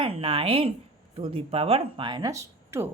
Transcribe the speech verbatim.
nine to the power minus two.